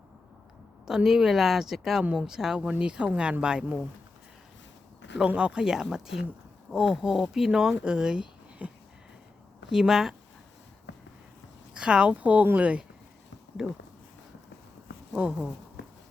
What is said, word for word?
ตอนนี้เวลาจะเก้าโมงเช้าวันนี้เข้างานบ่ายโมงลงเอาขยะมาทิ้งโอ้โหพี่น้องเอ๋ยหิมะขาวโพลงเลยดูโอ้โห